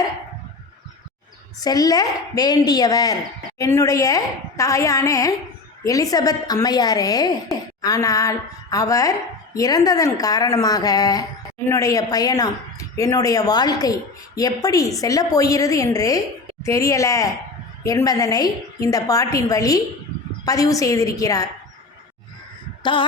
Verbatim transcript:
செல்ல வேண்டியவர். என்னுடைய தாயான எலிசபெத் அம்மையாரே, ஆனால் அவர் இறந்ததன் காரணமாக என்னுடைய பயணம், என்னுடைய வாழ்க்கை எப்படி செல்ல போகிறது என்று தெரியலை என்பதனை இந்த பாட்டின் வழி பதிவு செய்திருக்கிறார்.